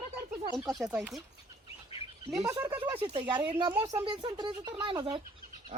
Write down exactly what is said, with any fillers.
पण कशाचं आहे ते लिंबासारखंच वास येतंय यार. हे मोसंबी संत्र्याचं तर नाही ना झाड.